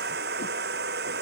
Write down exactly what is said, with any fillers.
(no speech)